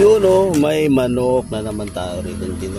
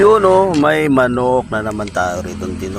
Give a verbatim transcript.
Yun o, may manok na naman tayo rito.